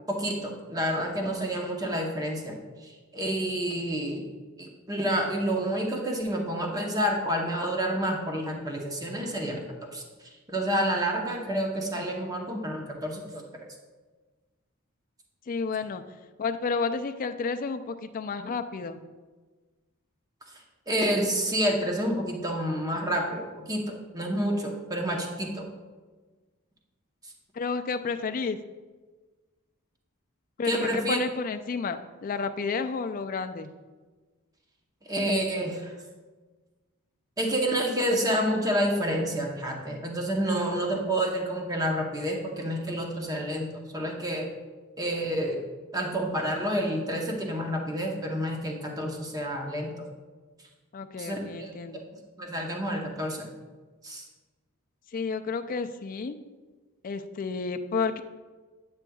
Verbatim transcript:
poquito, la verdad que no sería mucha la diferencia. Y, y la- y lo único que si me pongo a pensar cuál me va a durar más por las actualizaciones sería el catorce. Entonces a la larga creo que sale mejor comprar un catorce que un trece. Sí, bueno, vos- pero vos decís que el trece es un poquito más rápido. Eh, sí, el trece es un poquito más rápido, poquito, no es mucho, pero es más chiquito. Pero ¿qué preferís? ¿Qué ¿Pero qué pones por prefiero? encima? ¿La rapidez o lo grande? Eh, es que no es que sea mucha la diferencia, fíjate. Entonces no, no te puedo decir como que la rapidez, porque no es que el otro sea lento, solo es que eh, al compararlo el trece tiene más rapidez, pero no es que el catorce sea lento. Ok, ok, Entonces, entiendo. pues salgamos al catorce. Sí, yo creo que sí. Este, porque